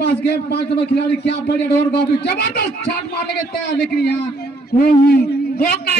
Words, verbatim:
पास game पांच number खिलाड़ी क्या बढ़िया डोर बाबू जबरदस्त शॉट मारने के तैयार, लेकिन यहाँ कोई